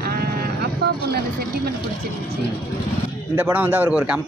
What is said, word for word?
அப்பா பொண்ணு அந்த சென்டிமெண்ட் பிடிச்சிருந்துச்சு. இந்த படம் வந்து அவருக்கு ஒரு கம்